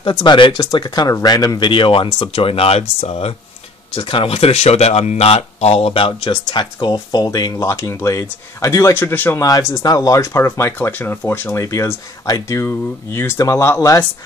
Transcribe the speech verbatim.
that's about it. Just like a kind of random video on slip-joint knives. Uh, just kind of wanted to show that I'm not all about just tactical folding, locking blades. I do like traditional knives. It's not a large part of my collection, unfortunately, because I do use them a lot less,